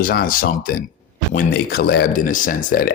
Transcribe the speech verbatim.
was on something when they collabed, in a sense that